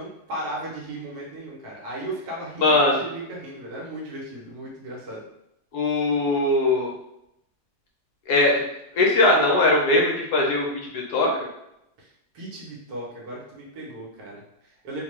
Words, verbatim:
não parava de rir em momento nenhum, cara. Aí eu ficava rindo, Mano. rindo, rindo, era muito divertido, muito engraçado. O... É, esse anão era o mesmo que fazia o Pit Bitoca? Pit Bitoca, agora tu me pegou, cara. Eu lembro